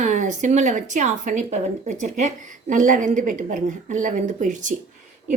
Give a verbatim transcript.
சிம்மில் வச்சு ஆஃப் பண்ணி இப்போ வந்து வச்சுருக்கேன். நல்லா வெந்து போய்ட்டு பாருங்கள், நல்லா வெந்து போயிடுச்சு.